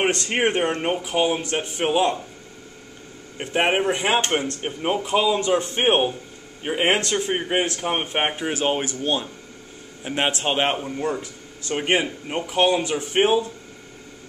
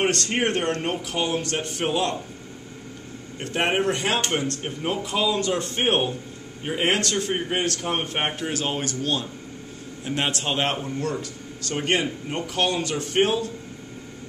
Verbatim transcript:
Notice here there are no columns that fill up. If that ever happens, if no columns are filled, your answer for your greatest common factor is always one. And that's how that one works. So again, no columns are filled.